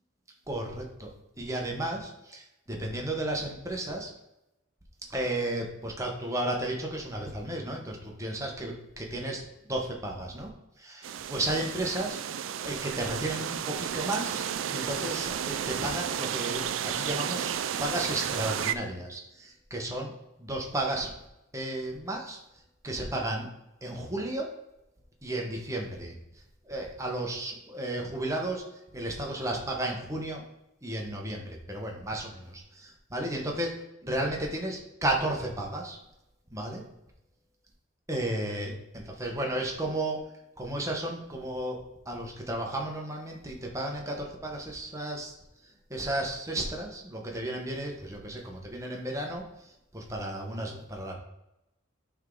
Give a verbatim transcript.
Correcto. Y además, dependiendo de las empresas, eh, pues claro, tú ahora te he dicho que es una vez al mes, ¿no? Entonces tú piensas que, que tienes doce pagas, ¿no? Pues hay empresas eh, que te reciben un poquito más y entonces eh, te pagan lo que aquí llamamos pagas extraordinarias, que son dos pagas eh, más que se pagan en julio y en diciembre. Eh, a los eh, jubilados el Estado se las paga en junio y en noviembre, pero bueno, más o menos, ¿vale? Y entonces realmente tienes catorce pagas, ¿vale? Eh, entonces, bueno, es como, como esas son, como a los que trabajamos normalmente y te pagan en catorce pagas esas, esas extras, lo que te vienen bien es, pues yo qué sé, como te vienen en verano, pues para unas, para la